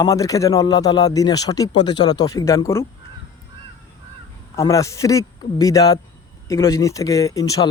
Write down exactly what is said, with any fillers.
আমাদেরকে যেন আল্লাহ তাআলা দ্বীনের সঠিক পথে চলা তৌফিক দান করুক। আমরা শিরক বিদআত এগুলো জিনিস থেকে ইনশাআল্লাহ